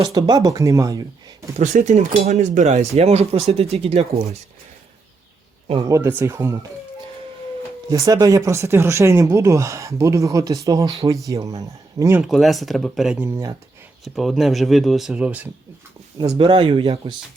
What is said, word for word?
просто бабок не маю і просити ні в кого не збираюся. Я можу просити тільки для когось. О, от де цей хомут. Для себе я просити грошей не буду, буду виходити з того, що є в мене. Мені от колеса треба передні міняти. Типу, одне вже видалося зовсім. Назбираю якось,